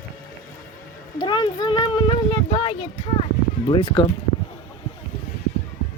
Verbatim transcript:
Дрон за нами наглядає, так. Близько.